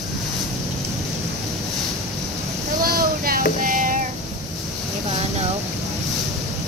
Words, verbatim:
Hello down there. Ivano.